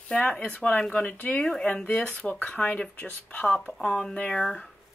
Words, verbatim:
that is what I'm going to do, and this will kind of just pop on there